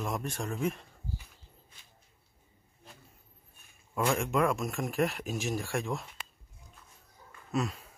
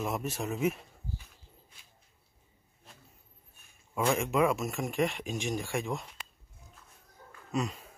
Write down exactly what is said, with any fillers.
Lobby सालबी और एक बार अपन खन के इंजन दिखाई दो। हम्म